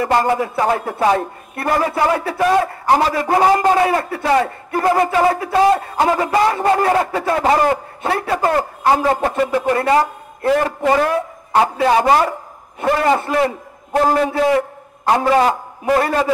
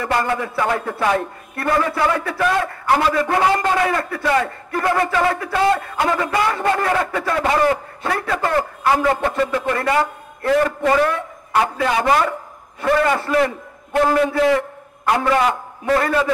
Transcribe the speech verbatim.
বাংলাদেশ চালাইতে চায়। কিভাবে চালাইতে চায়? আমাদের গোলাম বানাই রাখতে চায়। কিভাবে চালাইতে চায়? আমাদের দাস বানিয়ে রাখতে চায় ভারত। সেইটা তো আমরা পছন্দ করি না। এরপরে আপনি আবার সরে আসলেন, বললেন যে আমরা মহিলাদের